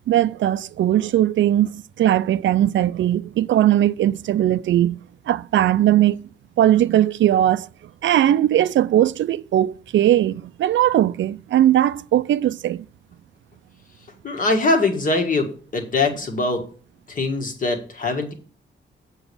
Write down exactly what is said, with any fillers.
with uh, school shootings, climate anxiety, economic instability, a pandemic, political chaos, and we are supposed to be okay. We're not okay, and that's okay to say. Hmm, I have anxiety attacks about things that haven't